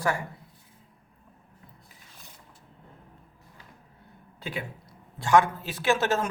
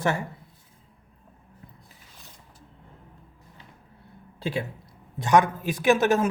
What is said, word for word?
आहे, ठीक है। झार इसके अंतर्गत हम